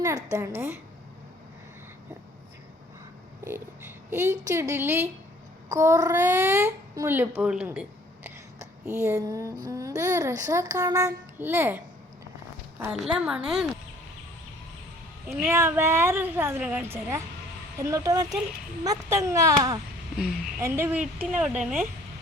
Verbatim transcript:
നടത്താണ്. ഈ ചെടിയിൽ കുറേ മുല്ലപ്പൂവുകളുണ്ട്. എന്ത് രസം കാണാൻ അല്ലേ, നല്ല മണമാണ്. ഇനി ഞാൻ വേറൊരു സാധനം കാണിച്ചു തരാം. എന്നിട്ടെന്ന് വെച്ചാൽ മത്തങ്ങ. എൻ്റെ വീട്ടിനവിടെയാണ്